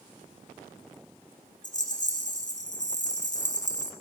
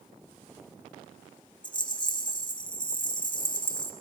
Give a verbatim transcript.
(no speech)